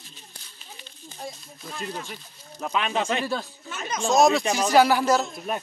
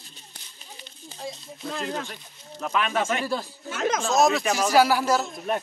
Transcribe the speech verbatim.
La panda sai. Sob le chilsi anna khandeer.